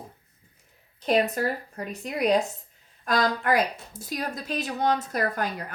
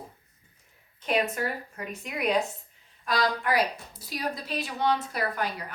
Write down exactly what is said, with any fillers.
Cancer, pretty serious. Um, all right, so you have the Page of Wands clarifying your